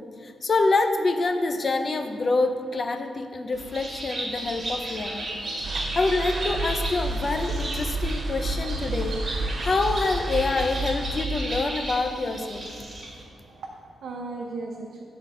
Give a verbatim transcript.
So let's begin this journey of growth, clarity, and reflection with the help of A I. I would like to ask you a very interesting question today. How has A I helped you to learn about yourself? Uh, yes, actually.